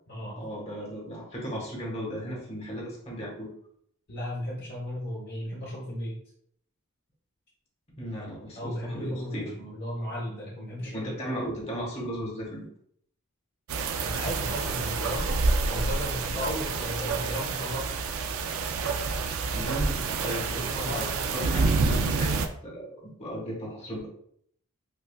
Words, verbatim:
اه. اه ده, ده, ده على فكره ده عصير جامد أوي، ده هنا في المحلات بس كمان بيعملوه. لا ما بحبش اعمله بايدي، بحب اشربه في البيت. لا لا بس هو او بصراحه بيبقى خطير. بعمله اللي هو المعلب ده، لكن ما بحبش وانت اشربه. بتعمل وانت بتعمل عصير جزر ازاي في البيت؟ عادي برضه بالخلاط، هو الجزر بتحطه اول في في في الخلاط. المهم آه، بص، أنا- اللي بتاعت عصير